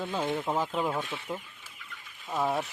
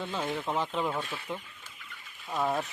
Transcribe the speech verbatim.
জন্য এরকম আঁকড়া ব্যবহার করতো। আর